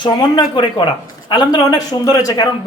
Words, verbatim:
সমন্বয় করে করা। আলহামদুলিল্লাহ অনেক সুন্দর হয়েছে, কারণ